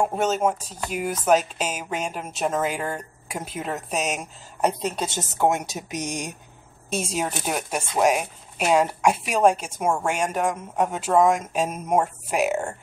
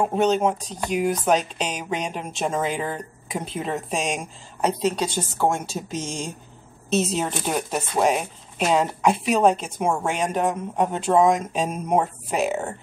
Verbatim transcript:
don't really want to use like a random generator computer thing. I think it's just going to be easier to do it this way. And I feel like it's more random of a drawing and more fair.